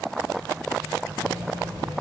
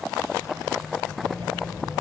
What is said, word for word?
(no speech)